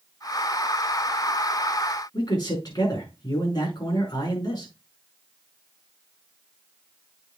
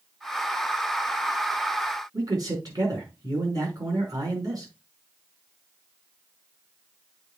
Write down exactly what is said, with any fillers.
We could sit together, you in that corner, I in this.